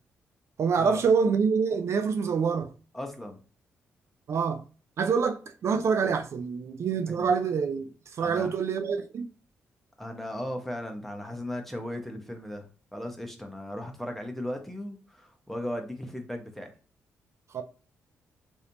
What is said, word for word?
هو ما يعرفش هو ان هي ان هي فلوس مزوره. اصلا. اه، عايز اقول لك روح اتفرج عليه احسن، تيجي نتفرج عليه، تتفرج عليه انا وتقول لي ايه رايك فيه. انا اه فعلا انا حاسس ان انا اتشوقت للفيلم ده. خلاص قشطه، انا هروح اتفرج عليه دلوقتي و... واجي اوديك الفيدباك بتاعي. خلاص.